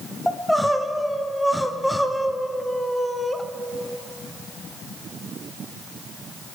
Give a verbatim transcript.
(no speech)